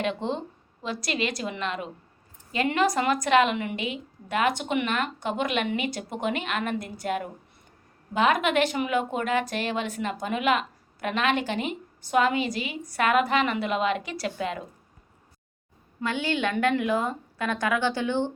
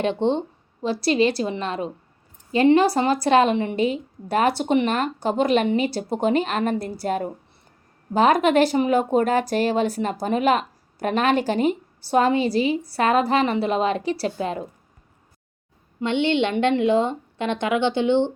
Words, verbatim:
మేరకు వచ్చి వేచి ఉన్నారు. ఎన్నో సంవత్సరాల నుండి దాచుకున్న కబుర్లన్నీ చెప్పుకొని ఆనందించారు. భారతదేశంలో కూడా చేయవలసిన పనుల ప్రణాళికని స్వామీజీ శారదానందుల వారికి చెప్పారు. మళ్ళీ లండన్లో తన తరగతులు